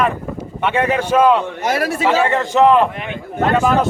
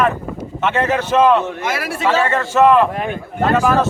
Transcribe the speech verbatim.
বাঘ এগারোশো বাঘ এগারোশো বাঘ বারোশো